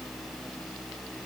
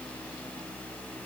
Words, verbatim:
(no speech)